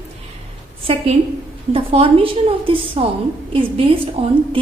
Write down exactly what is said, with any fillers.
Second, the formation of this song is based on